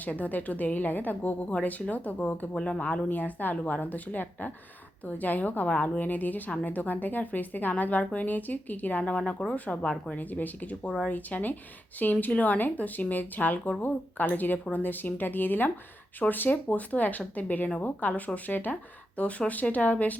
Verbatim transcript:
সেদ্ধ হতে একটু দেরি লাগে। তা গোগো ঘরে ছিল, তো গোকে বললাম আলু নিয়ে আসতে, আলু বাড়ন্ত ছিল একটা, তো যাই হোক আবার আলু এনে দিয়েছে সামনের দোকান থেকে। আর ফ্রিজ থেকে আনাজ বার করে নিয়েছি, কী কী রান্না বান্না করবো সব বার করে নিয়েছি, বেশি কিছু করার ইচ্ছা নেই। শিম ছিল অনেক, তো শিমের ঝাল করব, কালো জিরে ফোড়ন দিয়ে শিমটা দিয়ে দিলাম, সর্ষে পোস্ত একসাথে বেটে নেবো, কালো সর্ষে এটা, তো সর্ষেটা বেশ